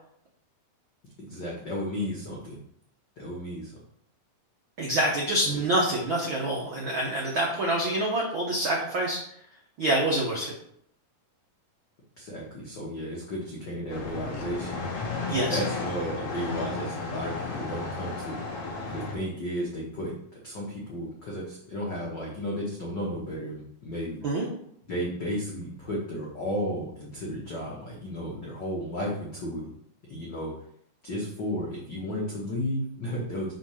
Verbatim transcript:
Exactly. That would mean something. That would mean something. Exactly, just nothing, nothing at all. And and and at that point, I was like, "You know what? All this sacrifice, yeah, it wasn't worth it." Exactly. So yeah, it's good that you came to that realization. And Yes. that's what a real realization a lot of people don't come to. The thing is, they put some people because they don't have like you know they just don't know no better. Maybe Mhm. they basically put their all into the job, like you know their whole life into it. You know, just for if you wanted to leave, they'll